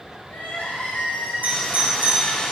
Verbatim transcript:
(no speech)